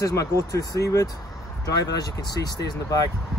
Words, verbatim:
This is my go-to three wood. Driver, as you can see, stays in the bag